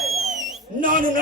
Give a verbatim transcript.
ನಾನು